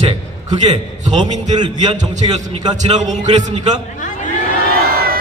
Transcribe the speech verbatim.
그게 서민들을 위한 정책이었습니까? 지나고 보면 그랬습니까?